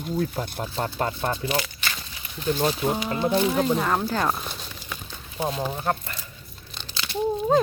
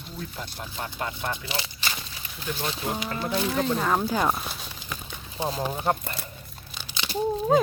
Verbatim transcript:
อุ้ยปาดปาดปาดปาดปาดพี่น้องที่เป็นรอยจุดหันมาทางนี้ครับมันน้ำแถวพ่อมองแล้วครับ